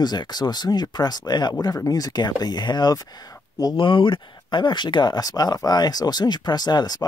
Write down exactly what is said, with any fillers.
music. So as soon as you press that, whatever music app that you have will load. I've actually got a Spotify, so as soon as you press that, the Spotify